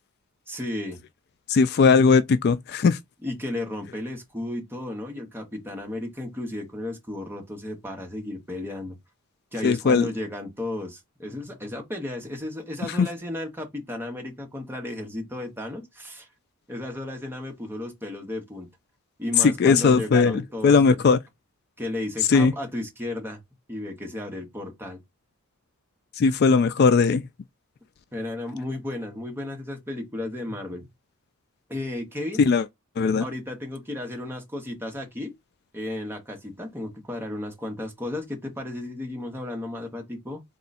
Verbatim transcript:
Sí, Sí, fue algo épico. y que le rompe el escudo y todo, ¿no? Y el Capitán América, inclusive con el escudo roto, se para a seguir peleando. Que ahí Sí, es fue cuando el... llegan todos. Eso es- esa pelea, es, es- es- esa sola escena del Capitán América contra el ejército de Thanos, esa sola escena me puso los pelos de punta. Y Sí, más cuando eso llegaron fue, fue lo todos, mejor. que le dice Cap Sí, a tu izquierda y ve que se abre el portal. sí, fue lo mejor de... Eran muy buenas, muy buenas esas películas de Marvel. Eh, Sí, Kevin, la verdad. ahorita tengo que ir a hacer unas cositas aquí en la casita, tengo que cuadrar unas cuantas cosas. ¿Qué te parece si seguimos hablando más ratico?